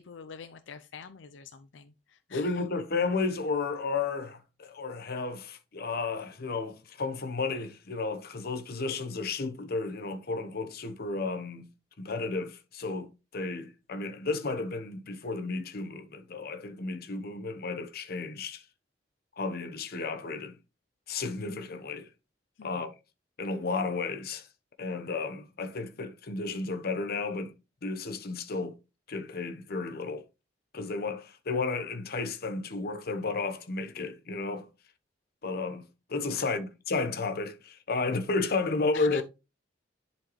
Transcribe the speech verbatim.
People who are living with their families or something. Living with their families or are or have uh, you know come from money, you know, because those positions are super, they're you know quote unquote super um, competitive. So they, I mean, this might have been before the Me Too movement, though. I think the Me Too movement might have changed how the industry operated significantly um, in a lot of ways, and um, I think that conditions are better now, but the assistants still get paid very little because they want they want to entice them to work their butt off to make it, you know. But um, that's a side side topic. Uh, I know we're talking about where to